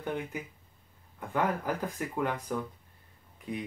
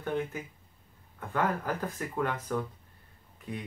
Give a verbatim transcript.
יותר איתי. אבל אל תפסיקו לעשות, כי